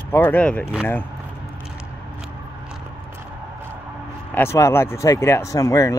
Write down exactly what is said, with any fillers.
part of it, you know. That's why I like to take it out somewhere and